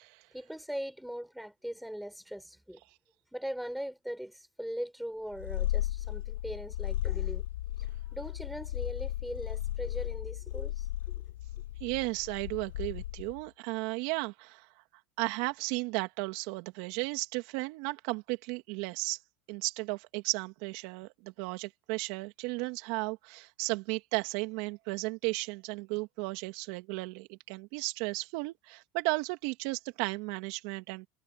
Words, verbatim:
People say it more practice and less stressful. But I wonder if that is fully true or uh, just something parents like to believe. Do children really feel less pressure in these schools? Yes, I do agree with you. Uh, yeah, I have seen that also. The pressure is different, not completely less. Instead of exam pressure, the project pressure, children have submit the assignment, presentations, and group projects regularly. It can be stressful, but also teaches the time management and